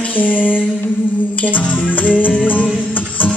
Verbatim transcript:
can't get through this.